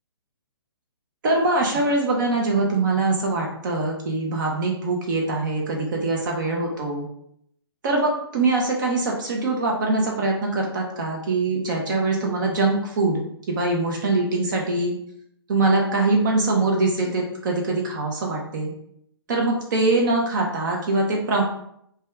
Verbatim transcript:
तर मग अशा वेळेस बघा ना, जेव्हा तुम्हाला असं वाटतं, की भावनिक भूक येत आहे, कधी-कधी असा वेळ होतो. तर मग तुम्ही असं काही सबस्टिट्यूट वापरण्याचा प्रयत्न करतात का? की ज्याच्या वेळेस तुम्हाला जंक फूड किंवा इमोशनल ईटिंगसाठी तुम्हाला काही पण समोर दिसेल, ते कधी-कधी खावंसं वाटते. तर मग ते न खाता किंवा ते